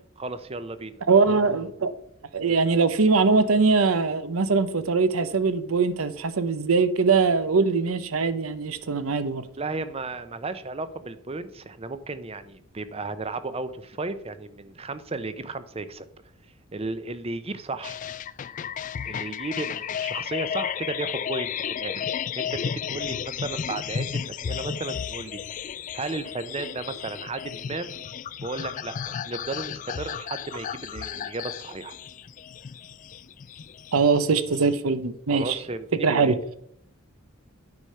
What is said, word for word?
خلاص يلا بينا. هو أنا يعني لو في معلومة تانية مثلا في طريقة حساب البوينت هتتحسب ازاي كده، قول لي ماشي عادي يعني، قشطة أنا معاك برضه. لا هي ما ملهاش علاقة بالبوينتس، احنا ممكن يعني بيبقى هنلعبه اوت اوف فايف، يعني من خمسة اللي يجيب خمسة يكسب. ال- اللي يجيب صح، اللي يجيب الشخصية صح كده بياخد بوينت في الآخر. انت تيجي تقول لي مثلا بعد عدة أسئلة، مثلا تقول لي هل الفنان ده مثلا عادل إمام؟ بقول لك لا، نفضل نستمر لحد ما يجيب ال- الإجابة الصحيحة. خلاص قشطة زي الفل، خلاص ماشي فكرة فهمتني. حلوة.